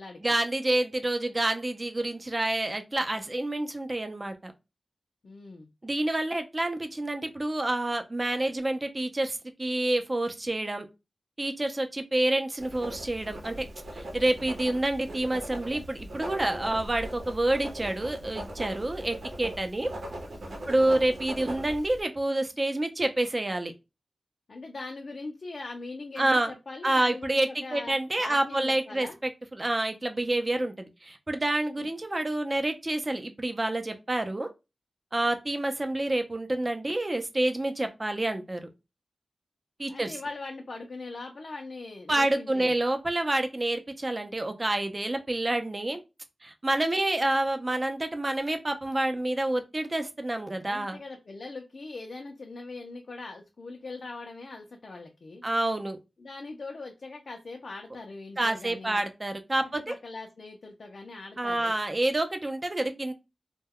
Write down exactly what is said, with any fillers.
అడిగారు. గాంధీ జయంతి రోజు గాంధీజీ గురించి రాయే అట్లా అసైన్‌మెంట్స్ ఉంటాయన్నమాట. హ్మ్. దీనివల్ల ఎట్లా అనిపించిందంటే ఇప్పుడు ఆహ్, మేనేజ్‌మెంట్ టీచర్స్‌కి ఫోర్స్ చేయడం. టీచర్స్ వచ్చి పేరెంట్స్‌ని ఫోర్స్ చేయడం. అంటే రేపు ఇది ఉందండి థీమ్ అసెంబ్లీ ఇప్పుడు ఇప్పుడు గూడా ఆహ్, వాడికొక వర్డ్ ఇచ్చాడు ఇచ్చారు ఎటికేట్ అని. ఇప్పుడు రేపు ఇది ఉందండి రేపు స్టేజ్ మీద చెప్పేసేయాలి. అంటే దాని గురించి ఆ మీనింగ్ ఆ! ఏంటో చెప్పాలి. ఆ! దాని ఇప్పుడు గురించి ఒక ఎటికెట్ అంటే ఆ వాక్యం పొలైట్, చెప్పాలా? రెస్పెక్ట్‌ఫుల్ ఆ! ఇట్లా బిహేవియర్ ఉంటది. ఇప్పుడు దాని గురించి వాడు నరేట్ చేసాలి. ఇప్పుడు ఇవాళ జెప్పారు. ఆహ్, థీమ్ అసెంబ్లీ రేపు ఉంటుందండి. స్టేజ్ మీద చెప్పాలి అంటారు. అంటే టీచర్స్. ఇవాళ వాడిని పడుకునే లోపల వాడిని పడుకునే నేర్పించేయాలి. లోపల వాడికి నేర్పించాలంటే ఒక ఐదేళ్ల పిల్లాడిని మనమే ఆహ్, మనంతట మనమే పాపం వాడి మీద ఒత్తిడి తెస్తున్నాం గదా! అంతే కదా! పిల్లలకి ఏదైనా చిన్నవి అన్నీ కూడా స్కూలుకెళ్ళి రావడమే అలసట వాళ్ళకి. అవును. దానికి తోడు వచ్చాక కాసేపు ఆడతారు ఇంట్లో కాసేపు గాని, ఆడతారు. కాపోతే చుట్టుపక్కల స్నేహితులతో గాని ఆ! ఆడతారు. ఏదో ఒకటి ఉంటది గదా! కింద